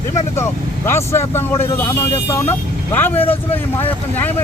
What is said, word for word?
డిమాండ్తో రాష్ట్ర వ్యాప్తంగా కూడా ఈరోజు ఆందోళన చేస్తా ఉన్నాం. రాబోయే రోజుల్లో ఈ మా యొక్క న్యాయమైన